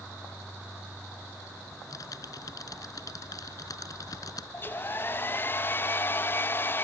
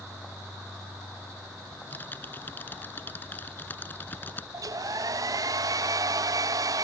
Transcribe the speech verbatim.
(no speech)